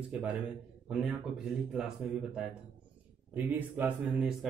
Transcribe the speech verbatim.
इसके बारे में हमने आपको पिछली क्लास में भी बताया था। प्रीवियस क्लास में हमने इसका